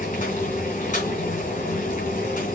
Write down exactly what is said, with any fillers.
(no speech)